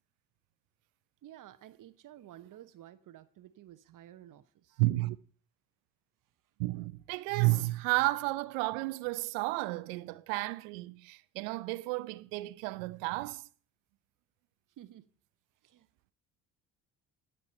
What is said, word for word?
Yeah, and H R wonders why productivity was higher in office. Because half our problems were solved in the pantry, you know, before be- they become the task.